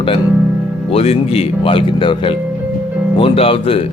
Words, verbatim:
உடன் ஒதுங்கி வாழ்கின்றவர்கள். மூன்றாவது